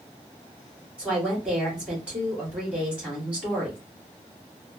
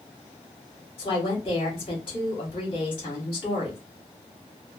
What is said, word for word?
So I went there and spent two or three days telling him stories.